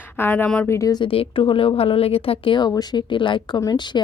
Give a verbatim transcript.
আর আমার ভিডিও যদি একটু হলেও ভালো লেগে থাকে অবশ্যই একটি লাইক কমেন্ট শেয়ার